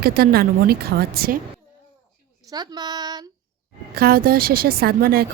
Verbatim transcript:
তার নানুমণি খাওয়াচ্ছে। সাদমান খাওয়া দাওয়া শেষে সাদমান